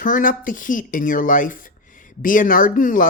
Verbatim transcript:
Turn up the heat in your life. Be an ardent lover.